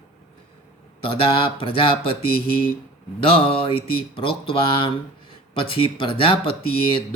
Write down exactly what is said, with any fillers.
તદા પ્રજાપતિ દ ઇતિ પ્રોક્તવાન, પછી પ્રજાપતિએ